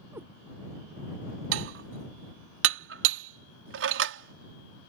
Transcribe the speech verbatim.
(no speech)